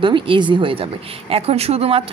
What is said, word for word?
একদমই ইজি হয়ে যাবে। এখন শুধুমাত্র